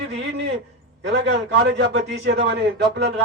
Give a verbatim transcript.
దీన్ని తెలంగాణ కాలేజీ అబ్బాయి తీసేద్దామని డబ్బులను